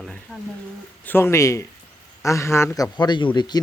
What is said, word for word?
ช่วงนี้อาหารกับพ่อได้อยู่ได้กิน